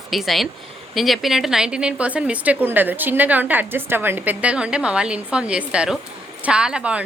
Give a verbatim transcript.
Design. నేను చెప్పినట్టు ninety nine percent mistake ఉండదు. చిన్నగా ఉంటే అడ్జస్ట్ అవ్వండి, పెద్దగా ఉంటే మా వాళ్ళు ఇన్ఫామ్ చేస్తారు. చాలా బాగుంటుంది.